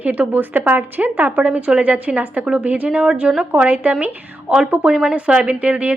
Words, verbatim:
খেয়ে তো বুঝতে পারছেন। তারপর আমি চলে যাচ্ছি নাস্তাগুলো ভেজে নেওয়ার জন্য। কড়াইতে আমি অল্প পরিমাণে সয়াবিন তেল দিয়ে